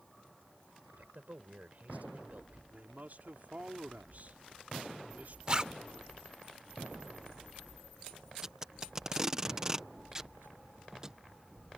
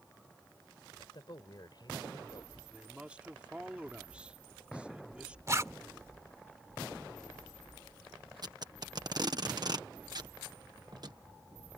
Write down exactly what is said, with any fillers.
That's a weird hand. They must have followed us. This